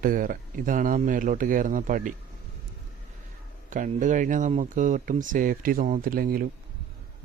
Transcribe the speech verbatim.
കയറാൻ. ഇതാണ് ആ മേളിലോട്ട് കയറുന്ന പടി. കണ്ടു കഴിഞ്ഞാൽ നമുക്ക് ഒട്ടും സേഫ്റ്റി തോന്നത്തില്ലെങ്കിലും